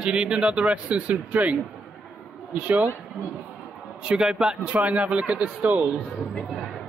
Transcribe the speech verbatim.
Do you need another rest and some drink? You sure? Should we go back and try and have a look at the stalls?